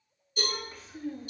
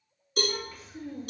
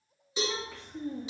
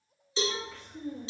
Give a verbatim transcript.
Hmm.